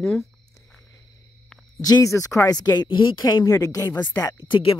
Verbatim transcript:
Hmm? Jesus Christ gave, he came here to give us that, to give